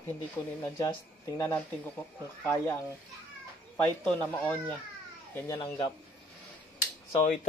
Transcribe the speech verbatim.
Hindi ko nin-adjust. Tingnan natin kung, kung kaya ang Python na ma-on niya. Ganyan ang gap. So ito